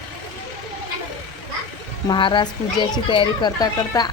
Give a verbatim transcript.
महाराज पूजेची तयारी करता करता